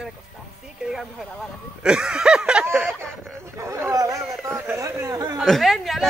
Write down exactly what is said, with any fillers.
Me costaba así, que digamos a grabar así. A ver, ya la